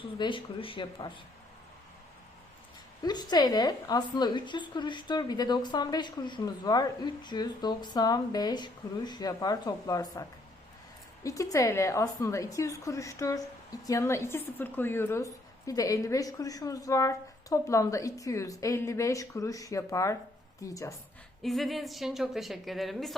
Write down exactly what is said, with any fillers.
otuz beş kuruş yapar. üç TL aslında üç yüz kuruştur. Bir de doksan beş kuruşumuz var. üç yüz doksan beş kuruş yapar toplarsak. iki TL aslında iki yüz kuruştur. Yanına iki sıfır koyuyoruz. Bir de elli beş kuruşumuz var. Toplamda iki yüz elli beş kuruş yapar diyeceğiz. İzlediğiniz için çok teşekkür ederim. Bir